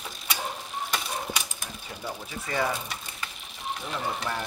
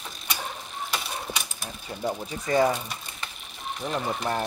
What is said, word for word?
Đấy, chuyển động của chiếc xe rất là mượt mà.